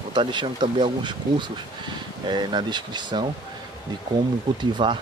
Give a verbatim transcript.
Vou estar deixando também alguns cursos é, na descrição de como cultivar